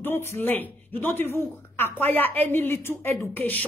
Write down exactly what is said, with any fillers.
don't learn. You don't even acquire any little education.